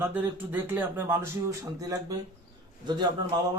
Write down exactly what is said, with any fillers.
আপনাদের একটু দেখলে আপনার মানসিক শান্তি লাগবে। যদি আপনার মা বাবা